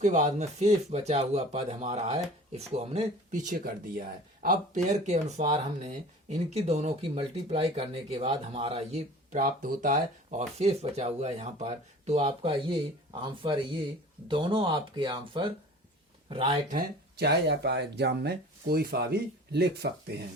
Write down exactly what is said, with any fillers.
के बाद में फेफ बचा हुआ पद हमारा है, इसको हमने पीछे कर दिया है। अब पेयर के अनुसार हमने इनकी दोनों की मल्टीप्लाई करने के बाद हमारा ये प्राप्त होता है और फेफ बचा हुआ है यहाँ पर। तो आपका ये आंसर, ये दोनों आपके आंसर राइट हैं, चाहे आप एग्जाम में कोई सा भी लिख सकते हैं।